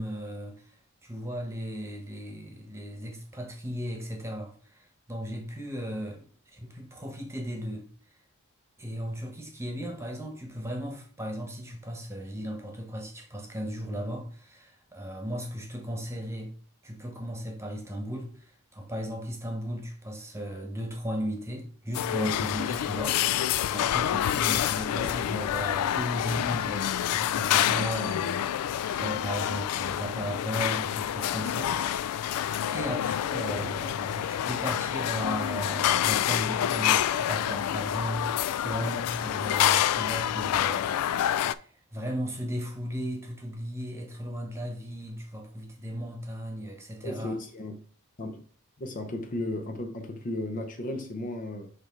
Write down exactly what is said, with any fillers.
euh, tu vois, les, les, les expatriés, et cetera. Donc j'ai pu, euh, j'ai pu profiter des deux. Et en Turquie, ce qui est bien, par exemple, tu peux vraiment, par exemple, si tu passes, euh, je dis n'importe quoi, si tu passes quinze jours là-bas, euh, moi, ce que je te conseillerais, tu peux commencer par Istanbul. Donc, par exemple, Istanbul, tu passes euh, deux trois nuitées, juste pour visiter, tu vois. Après, tu peux visiter genre, euh, tous les immeubles, euh, tu vois, les- comme par exemple les apparateurs, des choses comme ça. Et après, euh, tu peux partir à Istanbul, tu passes en avion, tu vois, pour, euh, tu vois, pour euh, vraiment se défouler, tout oublier, être loin de la ville, tu vas profiter des montagnes, et cetera. C'est c'est un, un peu, ouais, c'est un peu plus, euh, un peu, un peu plus euh, naturel, c'est moins, euh,